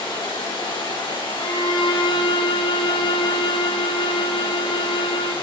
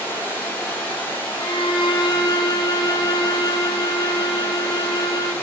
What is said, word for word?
(no speech)